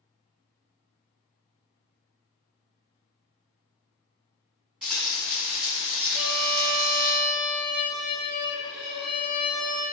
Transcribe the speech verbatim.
(no speech)